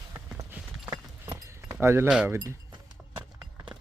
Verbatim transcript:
ਆ ਜਾ ਲੈ ਆ ਵੀਰ ਜੀ।